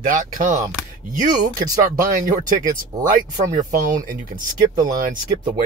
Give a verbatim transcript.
dot com. You can start buying your tickets right from your phone, and you can skip the line, skip the wait.